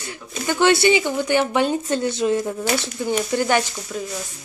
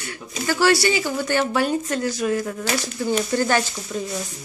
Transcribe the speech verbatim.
Такое ощущение, как будто я в больнице лежу, и это, да, чтобы ты мне передачку привез.